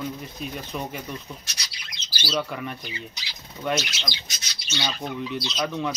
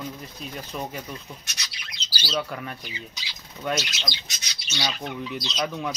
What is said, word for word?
जिस चीज़ का शौक है तो उसको पूरा करना चाहिए। तो गाइस अब मैं आपको वीडियो दिखा दूंगा।